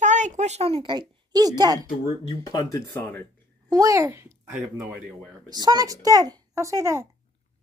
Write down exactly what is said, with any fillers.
Sonic, where's Sonic? I, he's you, dead. You, you punted Sonic. Where? I have no idea where. But Sonic's punted dead. I'll say that.